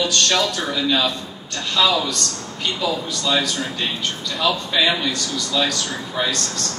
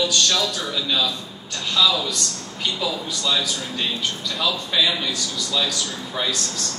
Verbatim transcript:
build shelter enough to house people whose lives are in danger, to help families whose lives are in crisis.